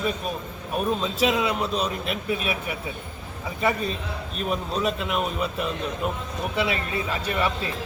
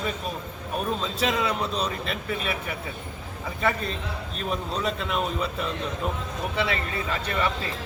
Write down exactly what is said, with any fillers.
ಅವರು ಮಂಚಾರ ನಮ್ಮದು ಅವ್ರಿಗೆ ನೆನಪಿರಲಿ ಅಂತ ಹೇಳ್ತಾರೆ. ಅದಕ್ಕಾಗಿ ಈ ಒಂದು ಮೂಲಕ ನಾವು ಇವತ್ತು ಒಂದು ಟೋಕನ್ ಆಗಿ ಇಡೀ ರಾಜ್ಯ ವ್ಯಾಪ್ತಿ